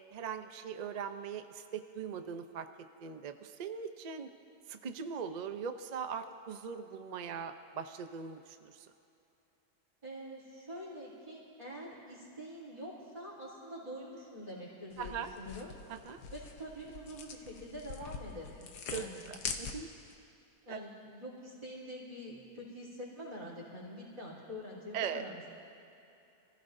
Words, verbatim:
herhangi bir şey öğrenmeye istek duymadığını fark ettiğinde bu senin için sıkıcı mı olur yoksa artık huzur bulmaya başladığını mı düşünürsün? Eee, şöyle ki, eğer isteğin yoksa aslında doymuşum demektir Ha diye ha. düşünürüm Ha ha. ve tabii huzurlu bir şekilde devam ederim. Çok Yani güzel. Hı hı. Yani, yok isteğim diye bir kötü hissetmem herhâlde. Hani, bitti artık öğreneceğimi Evet. öğrendim.